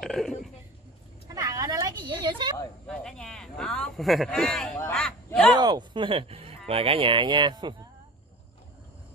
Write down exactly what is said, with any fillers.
Cái nào nó lấy cái gì vậy xếp? Mời cả nhà. Một, hai, ba, vô. Mời cả nhà nha.